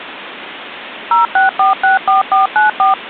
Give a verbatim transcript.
(no speech)